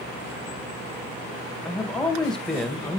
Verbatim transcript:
I have always been